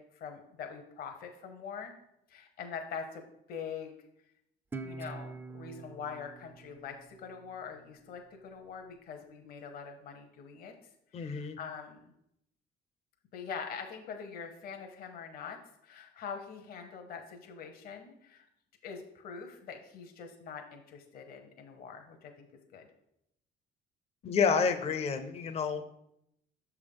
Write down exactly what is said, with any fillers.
from that we profit from war, and that that's a big, you know, reason why our country likes to go to war or used to like to go to war, because we made a lot of money doing it. Mm-hmm. Um, but yeah, I think whether you're a fan of him or not, how he handled that situation is proof that he's just not interested in, in war, which I think is good. Yeah, I agree. And, you know,